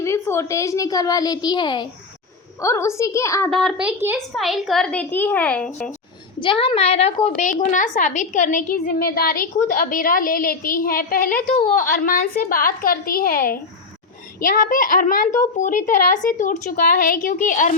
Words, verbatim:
भी फुटेज निकलवा लेती है और उसी के आधार पे केस फाइल कर देती है, जहां मायरा को बेगुनाह साबित करने की जिम्मेदारी खुद अबीरा ले लेती है। पहले तो वो अरमान से बात करती है। यहाँ पे अरमान तो पूरी तरह से टूट चुका है, क्योंकि अरमान